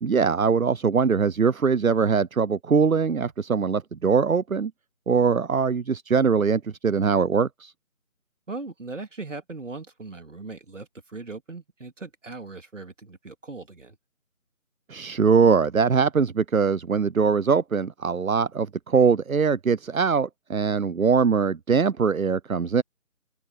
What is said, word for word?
Yeah, I would also wonder, has your fridge ever had trouble cooling after someone left the door open? Or are you just generally interested in how it works? Well, that actually happened once when my roommate left the fridge open, and it took hours for everything to feel cold again. Sure, that happens because when the door is open, a lot of the cold air gets out and warmer, damper air comes in.